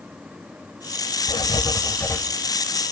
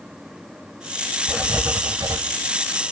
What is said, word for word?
(no speech)